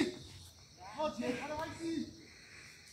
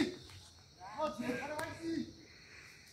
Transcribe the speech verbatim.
好，姐，快点快点。